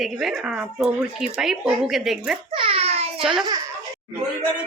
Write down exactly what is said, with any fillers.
দেখবে প্রভুর কৃপায় প্রভুকে দেখবে। চলো।